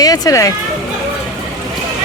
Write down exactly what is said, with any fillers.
আছে দেখ